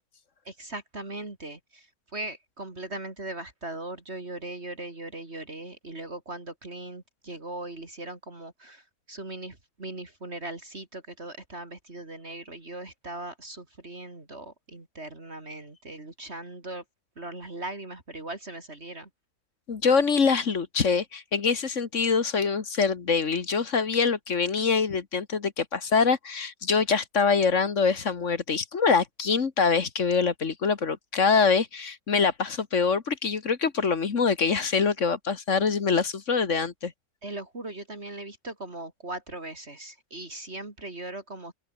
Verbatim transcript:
Exactamente. Fue completamente devastador. Yo lloré, lloré, lloré, lloré. Y luego cuando Clint llegó y le hicieron como su mini, mini funeralcito, que todos estaban vestidos de negro, yo estaba sufriendo internamente, luchando por las lágrimas, pero igual se me salieron. Yo ni las luché. En ese sentido soy un ser débil. Yo sabía lo que venía y desde antes de que pasara, yo ya estaba llorando esa muerte. Y es como la quinta vez que veo la película, pero cada vez me la paso peor porque yo creo que por lo mismo de que ya sé lo que va a pasar, me la sufro desde antes. Te lo juro, yo también la he visto como cuatro veces y siempre lloro como